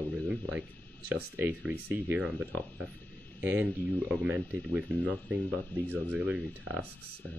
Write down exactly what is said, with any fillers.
algorithm, like just A three C here on the top left, and you augment it with nothing but these auxiliary tasks, uh,